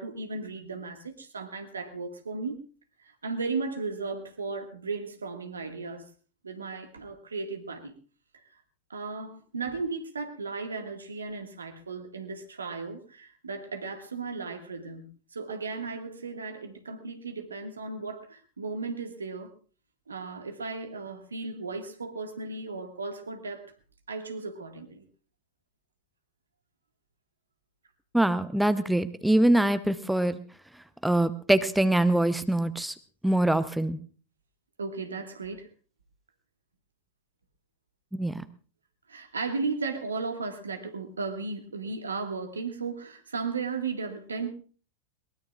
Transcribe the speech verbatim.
to even read the message. Sometimes that works for me. I'm very much reserved for brainstorming ideas with my uh, creative buddy. Uh, nothing beats that live energy and insightful in this trial that adapts to my life rhythm. So again, I would say that it completely depends on what moment is there. Uh, if I uh, feel voice for personally or calls for depth, I choose accordingly. Wow, that's great. Even I prefer uh, texting and voice notes more often. Okay, that's great. Yeah. I believe that all of us that uh, we we are working, so somewhere we dev- tend